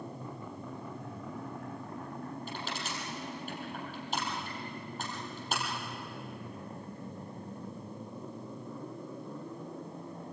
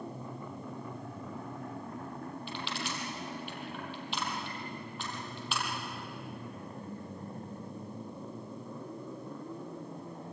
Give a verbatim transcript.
(no speech)